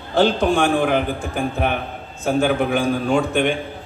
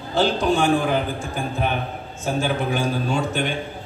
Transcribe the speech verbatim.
ಅಲ್ಪ ಮಾನವರಾಗತಕ್ಕಂಥ ಸಂದರ್ಭಗಳನ್ನು ನೋಡ್ತೇವೆ.